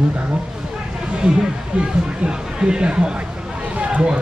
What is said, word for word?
Cú cá ngốc. Kỳ huynh, kỳ huynh, kỳ huynh, kỳ huynh, kỳ huynh,